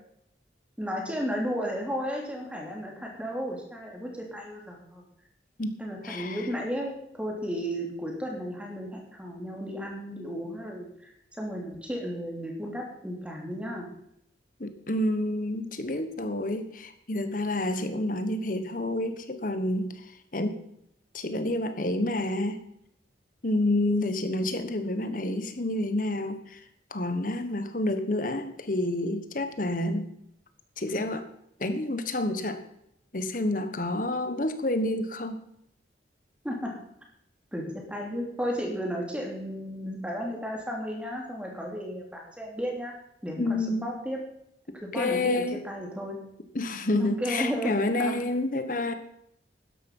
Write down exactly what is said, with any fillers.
nói chứ nói đùa thế thôi ấy, chứ không phải là nói thật đâu. Trai lại vứt chia tay bao giờ. Em nói thật như nãy ấy, thôi thì cuối tuần này hai người hẹn hò nhau đi ăn đi uống rồi xong rồi nói chuyện rồi vun đắp tình cảm đi nhá. Ừm, chị biết rồi. Thì thật ra là chị cũng nói như thế thôi, chứ còn em chị vẫn yêu bạn ấy mà. Ừm, để chị nói chuyện thử với bạn ấy xem như thế nào. Còn á, mà không được nữa thì chắc là chị sẽ gọi đánh cho một trận để xem là có bớt quên đi được không. Từ chia tay thôi chị cứ nói chuyện với bạn người ta xong đi nhá, xong rồi có gì báo cho em biết nhá để em còn Ừm, support tiếp. Thực support được khi nào chia ok. tay thì thôi. Ok. Cảm ơn em. Bye bye.